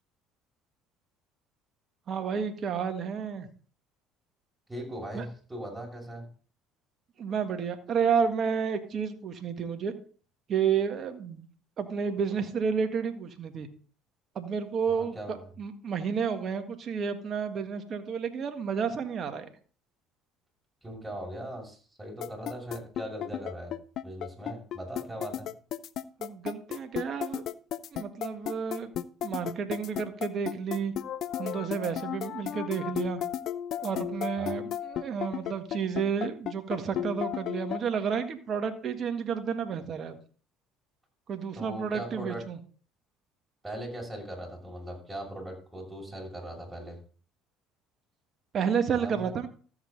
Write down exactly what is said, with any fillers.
हाँ भाई, क्या हाल है। ठीक हो भाई। मैं तू बता कैसा है। मैं बढ़िया। अरे यार, मैं एक चीज़ पूछनी थी मुझे कि अ, अपने बिजनेस से रिलेटेड ही पूछनी थी। अब मेरे को हाँ क्या क- बोल। म- महीने हो गए हैं कुछ ये अपना बिजनेस करते हुए, लेकिन यार मज़ा सा नहीं आ रहा है। क्यों क्या हो गया। सही तो कर रहा था शायद। क्या गलतियां कर रहा है बिजनेस में, बता क्या बात है। अब गलतियाँ क्या यार, मतलब मार्केटिंग भी करके देख ली, बंदों से वैसे भी मिलके देख लिया, और अपने हाँ। अ, मतलब चीज़ें जो कर सकता था वो कर लिया। मुझे लग रहा है कि प्रोडक्ट ही चेंज कर देना बेहतर है, कोई तो दूसरा क्या प्रोडक्ट ही बेचूं। प्रोडक्ट पहले क्या सेल कर रहा था तू, मतलब क्या प्रोडक्ट को तू सेल कर रहा था पहले। पहले सेल बता कर रहा मुझे था।